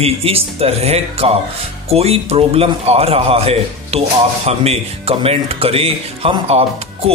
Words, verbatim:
इस तरह का कोई प्रॉब्लम आ रहा है तो आप हमें कमेंट करें, हम आपको